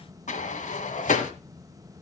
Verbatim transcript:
(no speech)